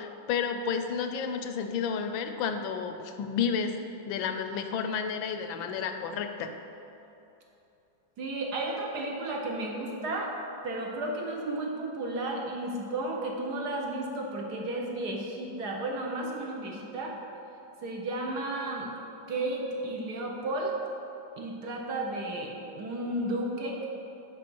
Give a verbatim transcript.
pero pues no tiene mucho sentido volver cuando vives de la me- mejor manera y de la manera correcta. Sí, hay otra película que me gusta, pero creo que no es muy popular y supongo que tú no la has visto porque ya es viejita, bueno, más o menos viejita. Se llama Kate y Leopold y trata de un duque